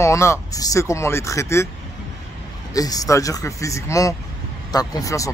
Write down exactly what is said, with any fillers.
en a, tu sais comment les traiter. Et c'est-à-dire que physiquement, tu as confiance en